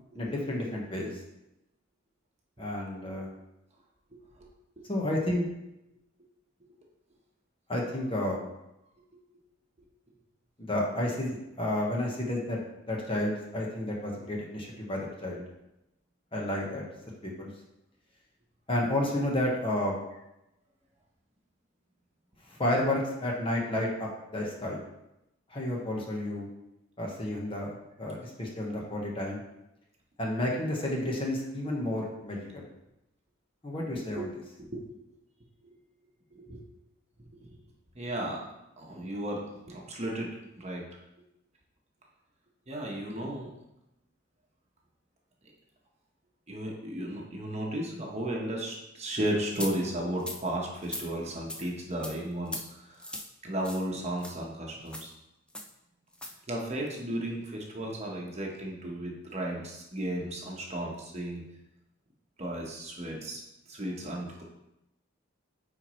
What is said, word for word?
in a different different ways. And uh, so I think I think uh, the I see uh, when I see that, that that child, I think that was a great initiative by that child. I like that such people's. And also you know that uh, fireworks at night light up the sky. I hope also you uh, see in the uh, especially on the holy time and making the celebrations even more magical. What do you say on this? Yeah, you are absolutely right. Yeah, you know, you you know, you notice how elders share stories about past festivals and teach the young ones the old songs and customs. The fairs during festivals are exciting too, with rides, games, and stalls selling toys, sweets, sweets, and